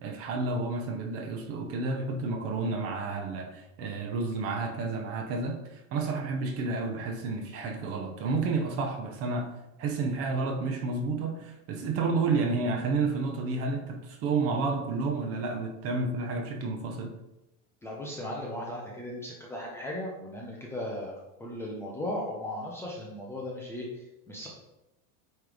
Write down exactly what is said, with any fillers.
آه، في حله وهو مثلا بيبدا يسلق وكده، بيحط مكرونه معاها ال- آه، رز معاها كذا معاها كذا. انا صراحه ما بحبش كده قوي، بحس ان في حاجه غلط. هو ممكن يبقى صح بس انا بحس ان في حاجه غلط مش مظبوطه. بس انت برضه قول لي يعني، هي خلينا في النقطه دي، هل انت بتسلقهم مع بعض كلهم ولا لا بتعمل كل حاجه بشكل منفصل؟ لا بص يا معلم، واحده واحده كده، نمسك كده حاجه حاجه ونعمل كده كل الموضوع ومع نفسه، عشان الموضوع ده مش ايه، مش